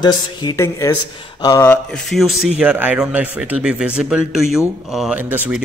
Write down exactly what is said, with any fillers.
this heating is, uh, if you see here, I don't know if it will be visible to you uh, in this video.